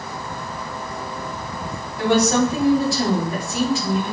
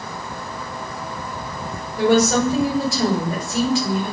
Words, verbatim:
There was something in the tone that seemed to me to